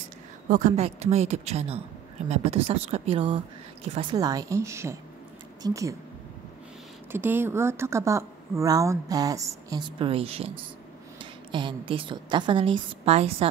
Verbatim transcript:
Welcome back to my YouTube channel. Remember to subscribe below, give us a like and share. Thank you. Today we'll talk about round bass inspirations, and this will definitely spice up